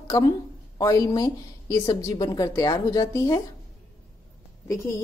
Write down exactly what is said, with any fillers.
कम oil में ये सब्जी बनकर तैयार हो जाती है। देखिए